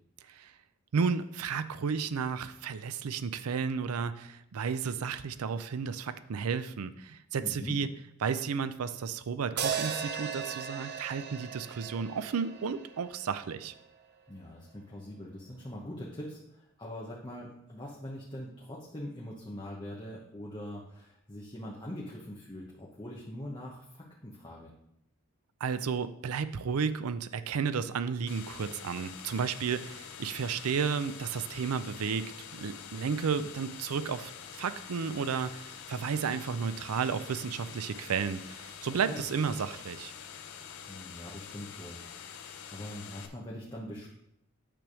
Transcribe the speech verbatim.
Nun, frag ruhig nach verlässlichen Quellen oder weise sachlich darauf hin, dass Fakten helfen. Sätze Mhm. wie, weiß jemand, was das Robert Koch Institut dazu sagt, halten die Diskussion offen und auch sachlich. Ja, das klingt plausibel. Das sind schon mal gute Tipps. Aber sag mal, was, wenn ich denn trotzdem emotional werde oder sich jemand angegriffen fühlt, obwohl ich nur nach Fakten frage? Also bleib ruhig und erkenne das Anliegen kurz an. Zum Beispiel, ich verstehe, dass das Thema bewegt. L- Lenke dann zurück auf Fakten oder verweise einfach neutral auf wissenschaftliche Quellen. So bleibt es immer sachlich. Hm, ja, das stimmt wohl. Aber manchmal werde ich dann